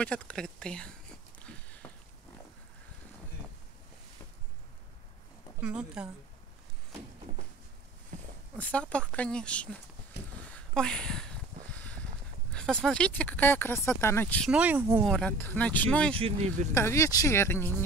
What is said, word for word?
Хоть открытые. Ну да. Запах, конечно. Ой. Посмотрите, какая красота. Ночной город. Ночной. Вечерний, да, вечерний.